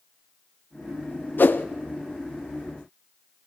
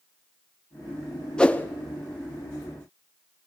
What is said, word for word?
(no speech)